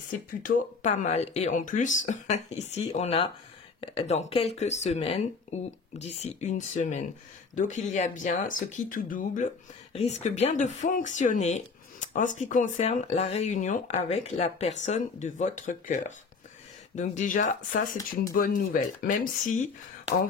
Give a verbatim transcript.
c'est plutôt pas mal. Et en plus, ici, on a dans quelques semaines ou d'ici une semaine. Donc, il y a bien, ce qui tout double risque bien de fonctionner en ce qui concerne la réunion avec la personne de votre cœur. Donc déjà, ça, c'est une bonne nouvelle. Même si, en